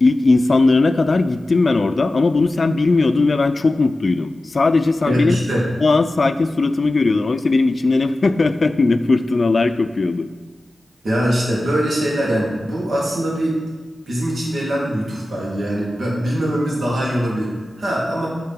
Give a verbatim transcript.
ilk insanlarına kadar gittim ben orada ama bunu sen bilmiyordun ve ben çok mutluydum. Sadece sen Evet benim işte. o an sakin suratımı görüyordun. Oysa benim içimde ne, ne fırtınalar kopuyordu. Ya işte böyle şeyler yani bu aslında bir bizim için verilen bir lütuf bence yani. Ben- Bilmememiz daha iyi olabilir. Ha ama